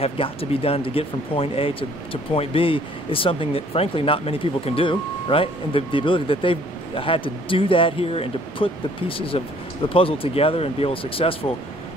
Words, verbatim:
have got to be done to get from point A to, to point B is something that, frankly, not many people can do, right? And the, the ability that they've had to do that here and to put the pieces of the puzzle together and be able to be successful